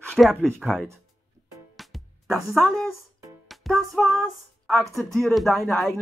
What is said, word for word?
Sterblichkeit. Das ist alles. Das war's. Akzeptiere deine eigene